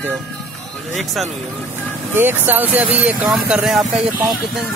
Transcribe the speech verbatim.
एक साल हुई है। एक साल से अभी ये काम कर रहे हैं। आपका ये पाँव कितने